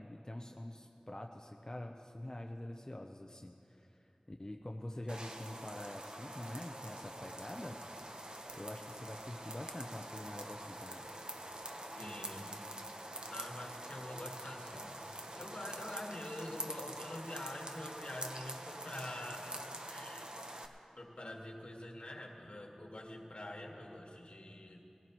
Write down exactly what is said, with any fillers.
E tem uns, uns pratos, cara, surreais de deliciosos, assim. E como você já disse no Paraíba, né, tem essa pegada, eu acho que você vai curtir bastante uma culinária assim também. Sim, ah, mas que eu vou gostar. Eu gosto, eu mesmo, quando viajo, eu viajo muito pra, pra ver coisas, né? Eu gosto de praia, eu gosto de